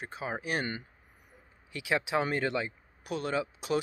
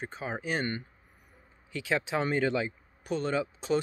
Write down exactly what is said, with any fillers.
the car in, he kept telling me to like pull it up close